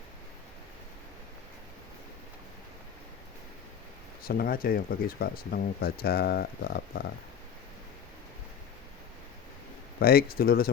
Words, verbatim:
Seneng aja yang bagi suka seneng baca atau apa. Baik, sedulur